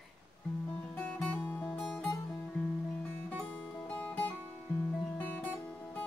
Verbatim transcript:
(no speech)